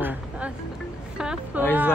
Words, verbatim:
Ah,